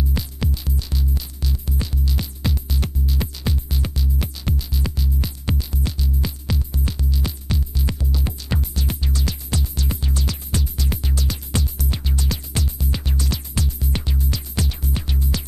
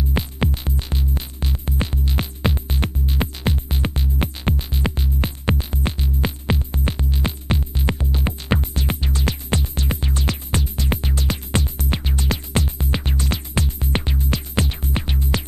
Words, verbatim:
(no speech)